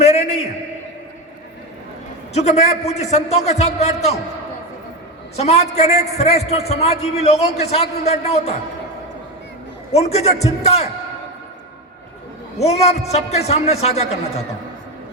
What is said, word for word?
मेरे नहीं है, क्योंकि मैं पूज्य संतों के साथ बैठता हूं, समाज के अनेक श्रेष्ठ और समाजजीवी लोगों के साथ में बैठना होता है। उनकी जो चिंता है वो मैं सबके सामने साझा करना चाहता हूं।